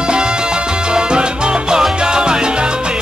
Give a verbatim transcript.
(no speech)